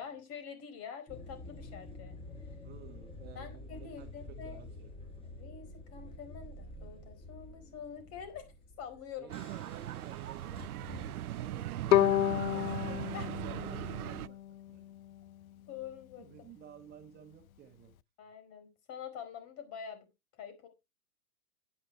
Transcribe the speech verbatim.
Ya hiç öyle değil ya. Çok tatlı bir şarkı. Hmm, ben de Easy compliment of the song so again. Sallıyorum. Doğru zaten. Benim de Almancam yok yani. Aynen. Sanat anlamında bayağı bir kayıp